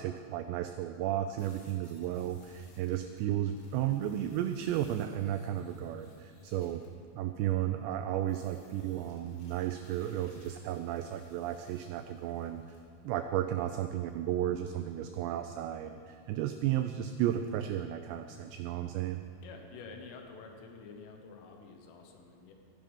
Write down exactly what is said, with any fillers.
take like nice little walks and everything as well, and just feels um, really, really chill in that, in that kind of regard. So I'm feeling, I always like feel um, nice, feel, just have a nice like relaxation after going, like working on something indoors or something, just going outside and just being able to just feel the fresh air in that kind of sense, you know what I'm saying? Yeah, yeah, any outdoor activity, any outdoor hobby is awesome.